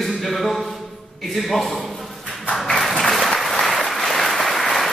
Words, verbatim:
isn't difficult, it's impossible.